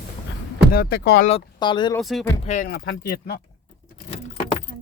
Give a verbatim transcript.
แต่ก่อนเราตอนที่เราซื้อแพงๆนะพันเจ็ดเนาะ